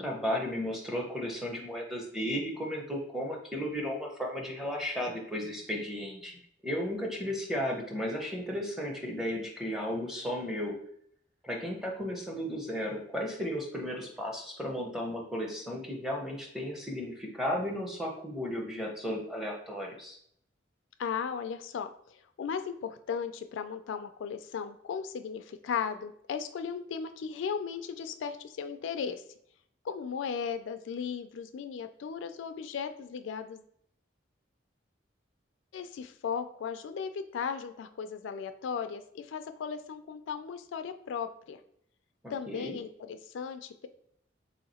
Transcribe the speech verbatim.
Trabalho me mostrou a coleção de moedas dele e comentou como aquilo virou uma forma de relaxar depois do expediente. Eu nunca tive esse hábito, mas achei interessante a ideia de criar algo só meu. Para quem está começando do zero, quais seriam os primeiros passos para montar uma coleção que realmente tenha significado e não só acumule objetos aleatórios? Ah, olha só. O mais importante para montar uma coleção com significado é escolher um tema que realmente desperte o seu interesse, como moedas, livros, miniaturas ou objetos ligados. Esse foco ajuda a evitar juntar coisas aleatórias e faz a coleção contar uma história própria. Ok. Também é interessante